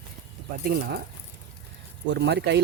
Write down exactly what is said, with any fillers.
பார்த்திங்கன்னா ஒரு மாதிரி கையில்